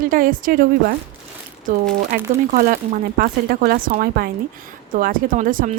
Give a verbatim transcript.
পার্সেলটা এসছে রবিবার, তো একদমই খোলা মানে পার্সেলটা খোলার সময় পাইনি। তো আজকে তোমাদের সামনে